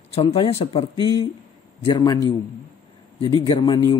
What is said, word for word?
Contohnya seperti germanium. Jadi germanium